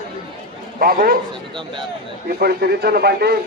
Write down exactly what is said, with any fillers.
బాబు ఇప్పుడు తిరుగుతున్న బండి